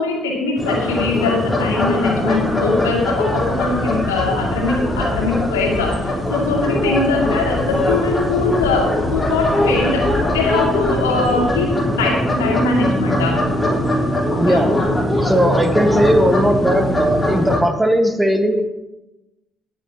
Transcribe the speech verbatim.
కొన్ని techniques actually వాళ్ళతో total academic academic way so so many things are there so the not way they have to uh, keep time time management yeah so I can say one more that uh, if the person is failing